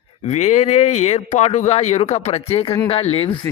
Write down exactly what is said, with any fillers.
వేరే ఏర్పాటుగా ఎరుక ప్రత్యేకంగా లేదు.